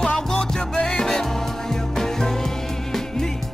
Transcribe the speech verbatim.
I want you, baby.